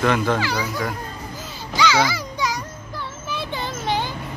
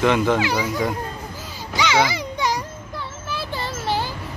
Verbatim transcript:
Dön dön dön dön. Dön.